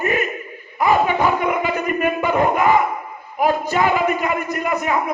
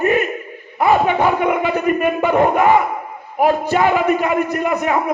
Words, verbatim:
आपका घर का लड़का यदि मेंबर होगा और चार अधिकारी जिला से हम लोग